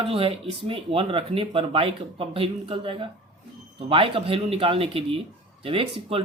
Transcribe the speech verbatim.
जो है इसमें वन रखने पर वाई का वैल्यू निकल जाएगा। तो वाई का वैल्यू निकालने के लिए जब एक्स इक्वल